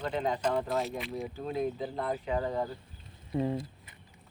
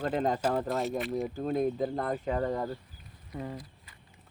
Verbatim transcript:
ఒకటే నా సంవత్సరం ఇక మీ టూని ఇద్దరు నాకు చాలా కాదు